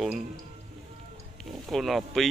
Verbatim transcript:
con con